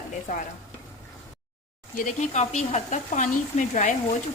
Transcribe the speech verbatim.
सारा। ये देखिए काफ़ी हद तक पानी इसमें ड्राई हो चुका